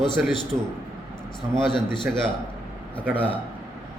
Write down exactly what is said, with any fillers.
socialist సమాజం దిశగా అక్కడ